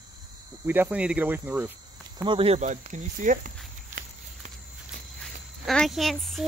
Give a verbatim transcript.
We definitely need to get away from the roof. Come over here, bud. Can you see it? I can't see